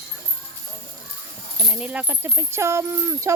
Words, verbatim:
ขณะนี้เราก็จะไปชมชม